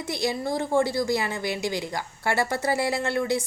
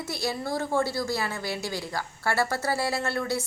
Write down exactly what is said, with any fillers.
എണ്ണൂറ് കോടി രൂപയാണ് വേണ്ടിവരിക. കടപ്പത്ര ലേലങ്ങളിലൂടെ